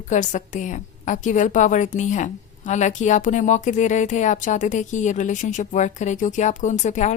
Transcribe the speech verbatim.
कर सकते हैं, आपकी विल पावर इतनी है। हालांकि आप उन्हें मौके दे रहे थे, आप चाहते थे कि ये रिलेशनशिप वर्क करे क्योंकि आपको उनसे प्यार